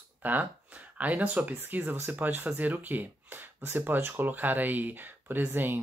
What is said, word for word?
tá? Aí na sua pesquisa você pode fazer o quê? Você pode colocar aí, por exemplo,